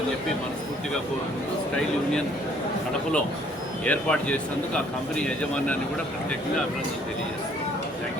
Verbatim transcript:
అని చెప్పి మనస్ఫూర్తిగా కోరుకుంటూ స్టైల్ యూనియన్ కడపలో ఏర్పాటు చేసినందుకు ఆ కంపెనీ యజమాన్యాన్ని కూడా ప్రత్యేకంగా అభినందనలు తెలియజేస్తున్నాను.